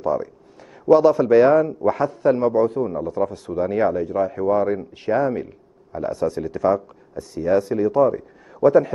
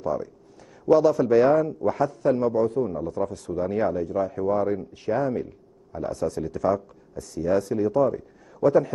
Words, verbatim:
الإطاري. وأضاف البيان: وحث المبعوثون الأطراف السودانية على إجراء حوار شامل على أساس الاتفاق السياسي الإطاري وتنحي